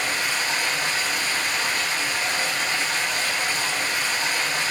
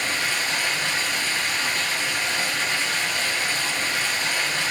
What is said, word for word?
(no speech)